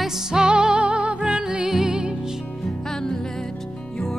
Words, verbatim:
my sovereign liege, and let